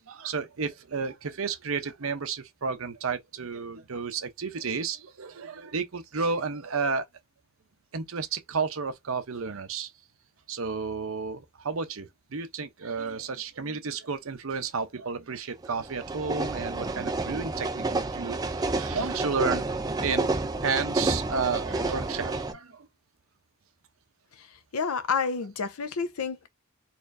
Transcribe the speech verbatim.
So if uh, cafes created memberships program tied to those activities, they could grow an uh, enthusiastic culture of coffee learners. So, how about you? Do you think uh, such communities could influence how people appreciate coffee at home, and what kind of brewing technique would you want to learn in hands uh, workshop? Yeah, I definitely think